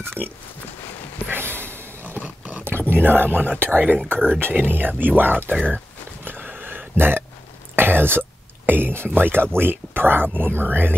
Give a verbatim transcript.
You know, I want to try to encourage any of you out there that has a, like a weight problem or any